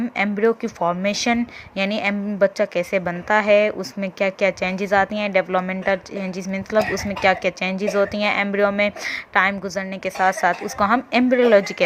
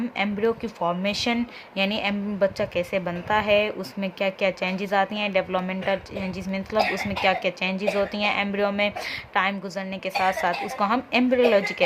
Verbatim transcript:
embryo की formation यानी बच्चा कैसे बनता है, उसमें क्या क्या चेंजेस आती हैं, डेवलपमेंटल चेंजेस मतलब उसमें क्या क्या चेंजेस होती हैं एम्ब्रियो में टाइम गुजरने के साथ साथ, उसको हम एम्ब्रियोलॉजी